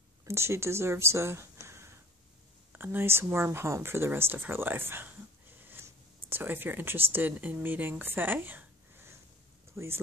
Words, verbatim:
And she deserves a, a nice warm home for the rest of her life. So if you're interested in meeting Faye, please